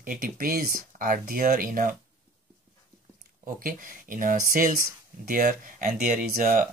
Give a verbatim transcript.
A T Ps are there in a okay in a cells there, and there is a